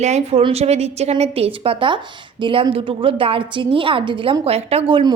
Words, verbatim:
আমি ফোড়ন হিসেবে দিচ্ছি এখানে তেজপাতা, দিলাম দু টুকরো দারচিনি আর দিয়ে দিলাম কয়েকটা গোলমরিচ।